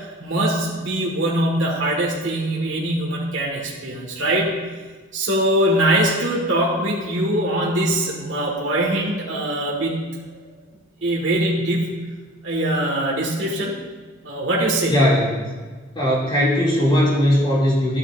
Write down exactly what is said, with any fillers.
must be one of the hardest thing any human can experience, right? So nice to talk with you on this uh, point uh, with a very deep uh, description. Uh, what do you say? Yeah, uh, thank you so much, Umesh, for this beautiful